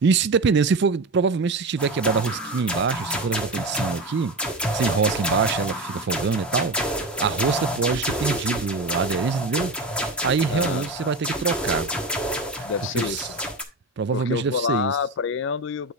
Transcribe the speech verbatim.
E se dependendo, se for, provavelmente se tiver quebrado a rosquinha embaixo, se for a competição aqui, sem rosca embaixo, ela fica folgando e tal, a rosca pode ter perdido a aderência, entendeu? Aí realmente você vai ter que trocar. Deve ser isso. Provavelmente deve ser isso. Eu vou lá, prendo e o